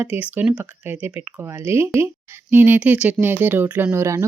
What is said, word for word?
తీసుకొని పక్కకైతే పెట్టుకోవాలి. నేనైతే ఈ చట్నీ అయితే రోట్లో నూరాను.